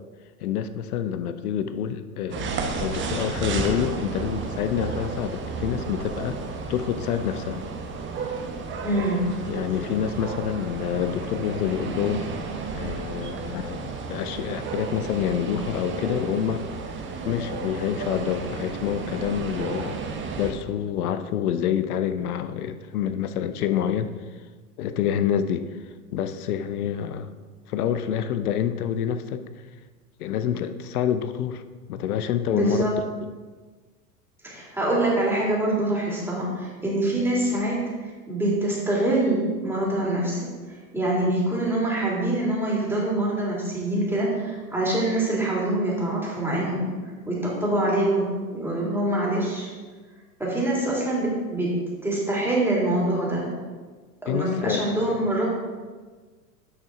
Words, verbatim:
الناس مثلا لما بتيجي تقول آه، أو بتبقى واقفة يقول له أنت لازم تساعدني عشان أساعدك. في ناس بتبقى ترفض تساعد نفسها. يعني في ناس مثلا آه، الدكتور بيفضل يقول لهم آه، أشياء حاجات مثلا يعملوها أو كده، وهم ماشي هيمشوا على الدواء، هيسمعوا الكلام اللي هو درسه وعارفه وإزاي يتعالج مع يتحمل مثلا شيء معين تجاه الناس دي. بس يعني آه، في الأول في الآخر ده أنت ودي نفسك، يعني لازم ت- تساعد الدكتور، ما تبقاش أنت والمرض. بالظبط. هقول لك على حاجة برضو لاحظتها، ان في ناس ساعات بتستغل مرضها النفسي. يعني بيكون ان هم حابين ان هم يفضلوا مرضى نفسيين كده، علشان الناس اللي حواليهم يتعاطفوا معاهم ويطبطبوا عليهم ويقولوا لهم معلش. ففي ناس اصلا بت... بتستحل الموضوع ده، في وما ناس بيبقاش عندهم رغبة.